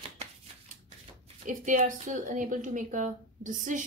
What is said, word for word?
if they are still unable to make a decision